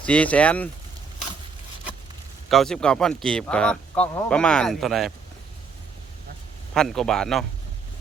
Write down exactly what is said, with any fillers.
สี่แสนเก้าสิบเก้าพันกีบกับประมาณเท่าไหร่พันกว่าบาทเนาะ